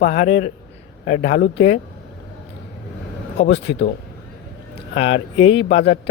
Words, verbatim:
পাহাড়ের ঢালুতে অবস্থিত। আর এই বাজারটা